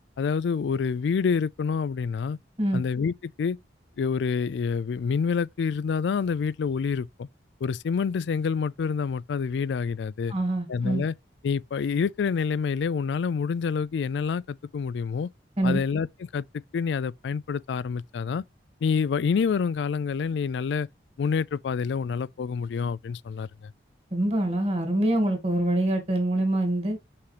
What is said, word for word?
அதாவது ஒரு வீடு இருக்கணும் அப்டின்னா, ம். அந்த வீட்டுக்கு ஒரு எ மின்விளக்கு இருந்தா தான் அந்த வீட்ல ஒளி இருக்கும். ஒரு சிமெண்ட் செங்கல் மட்டும் இருந்தா மட்டும் அது வீடு ஆகிடாது. ஆஹா, அதனால ம். நீ இப்ப இருக்கிற நிலைமையிலே உன்னால முடிஞ்ச அளவுக்கு என்னலாம் கத்துக்க முடியுமோ, அத கண்டிப்பா. எல்லாத்தையும் கத்துட்டு நீ அத பயன்படுத்த ஆரம்பிச்சா தான், நீ வ இனி வரும் காலங்கள்ல நீ நல்ல முன்னேற்ற பாதையில உன்னால போக முடியும் அப்டின்னு சொன்னாருங்க. ரொம்ப அழகா, அருமையா உங்களுக்கு ஒரு வழிகாட்டுதல் மூலியமா இருந்து